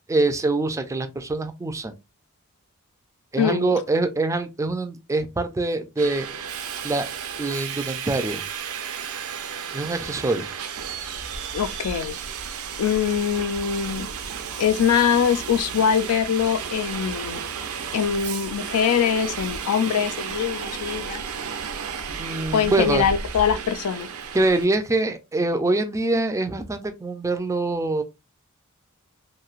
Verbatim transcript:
eh, se usa, que las personas usan. Es Mm. algo, es, es, al- es, un- es parte de, de la indumentaria, es un accesorio. Ok. Mm, es más usual verlo en, en mujeres, en hombres, en niños, niñas, o Mm, en Bueno, general todas las personas. creería que eh, hoy en día es bastante común verlo